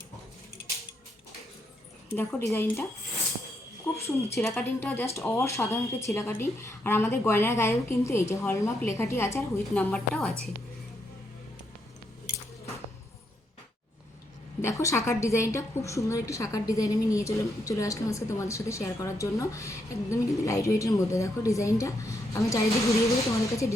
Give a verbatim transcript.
দেখো ডিজাইনটা খুব সুন্দর, ছিলা কাটিংটা জাস্ট অসাধারণ একটা ছিলা কাটিং। আর আমাদের গয়নার গায়েও কিন্তু এই যে হলমার্ক লেখাটি আছে আর হুইথ নাম্বারটাও আছে। দেখো শাখার ডিজাইনটা খুব সুন্দর একটি শাখার ডিজাইন আমি নিয়ে চলে চলে আসলাম আজকে তোমাদের সাথে শেয়ার করার জন্য। একদমই কিন্তু লাইট ওয়েটের মধ্যে দেখো ডিজাইনটা। আমি চারিদিকে ঘুরিয়ে ঘুরিয়ে তোমাদের কাছে